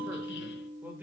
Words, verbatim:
First.